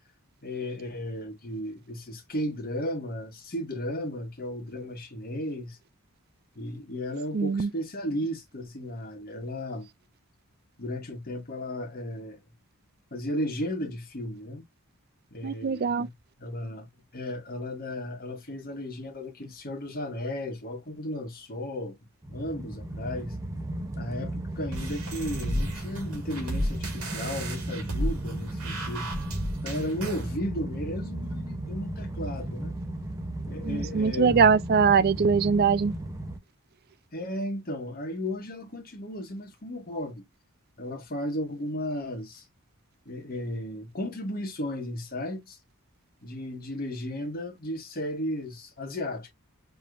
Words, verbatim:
é, é, de, desses K-drama, C-drama, que é o drama chinês, e, e ela é um pouco Sim. especialista assim, na área. Ela, durante um tempo, ela é, fazia legenda de filme, né? Ai, que legal. Ela, é, ela, ela fez a legenda daquele Senhor dos Anéis, logo quando lançou, anos atrás, na época ainda que não tinha inteligência artificial, nem ajuda nesse sentido. Então era um ouvido mesmo e um teclado, né? Isso, é, muito é, legal essa área de legendagem. É, então, aí hoje ela continua assim, mas como hobby. Ela faz algumas é, é, contribuições em sites de, de legenda de séries asiáticas.